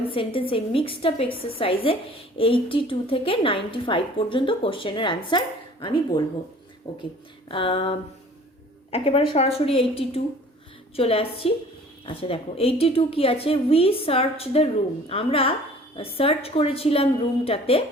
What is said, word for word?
Sentence এই mixed up এক্সারসাইজে eighty two থেকে ninety five পর্যন্ত কোশ্চেনের অ্যান্সার আমি বলবো। ওকে, একেবারে সরাসরি এইটটি টু চলে আসছি। আচ্ছা দেখো এইটটি টু কি আছে, উই সার্চ দ্য রুম, আমরা সার্চ করেছিলাম রুমটাতে।